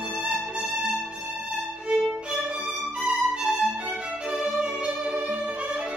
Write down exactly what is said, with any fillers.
(no speech)